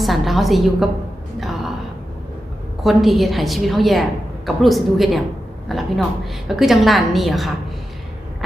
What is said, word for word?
สันถ้าเขาสิอยู่กับคนที่เฮ็ดให้ชีวิตเขาแย่กับรู้สิดูเฮ็ดเนี่ยนั่นแหละพี่น้องก็คือจังร้านนี่อะค่ะ